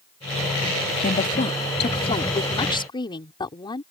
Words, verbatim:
Number four took flight with much screaming but one